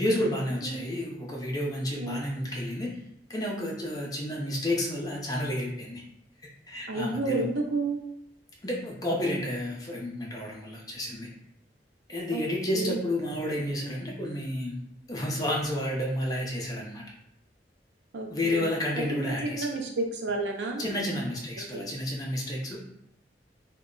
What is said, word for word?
Views కూడా బానే వచ్చాయి. ఒక వీడియో మంచిగా బానే ముందుకెళ్ళింది. కానీ ఒక చ చిన్న మిస్టేక్స్ వల్ల ఛానెల్ ఎగిరిపోయింది. ఆ అయ్యో! మధ్యలో. ఎందుకు? అంటే కాపీరైట్ ఫ్రాగ్మెంట్ రావడం వల్ల వచ్చేసింది. అది ఎడిట్ ఓకే. చేసేటప్పుడు మావోడు ఏం చేశాడంటే కొన్ని సాంగ్స్ వాడడం అలా చేశాడన్నమాట. ఓకే. వేరే వాళ్ళ కంటెంట్ అది కూడా యాడ్ చిన్న చేసాడు. మిస్టేక్స్ వల్లనా? చిన్న చిన్న మిస్టేక్స్ వల్ల, ఓకే. చిన్న చిన్న మిస్టేక్స్